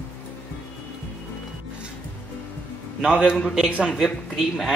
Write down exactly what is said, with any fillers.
Now we are going to take some whipped cream and